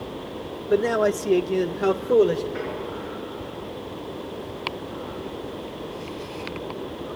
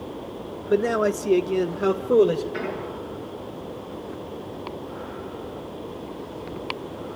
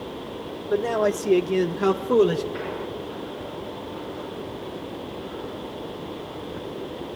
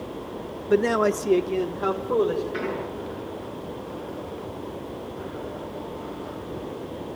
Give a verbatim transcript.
But now I see again how foolish